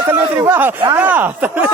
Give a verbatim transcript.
Salud, di ba? Ah!